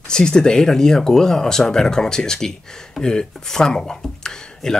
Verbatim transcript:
sidste dage, der lige har gået her, og så hvad der kommer til at ske øh, fremover. Eller